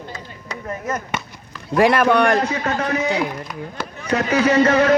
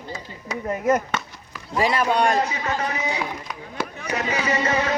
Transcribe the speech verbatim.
जुना बॉल सतीश यांच्याकडून